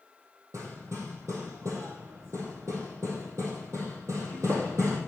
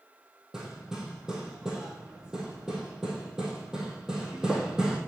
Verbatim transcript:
(no speech)